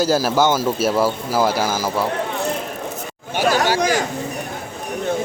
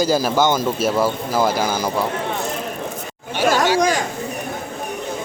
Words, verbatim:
હજાર ને બાવન રૂપિયા ભાવ, નવા ચણાનો ભાવ.